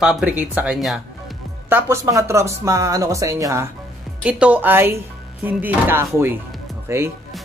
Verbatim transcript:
fabricate sa kanya. Tapos mga trops, mga ano ko sa inyo ha, ito ay hindi kahoy. Okay?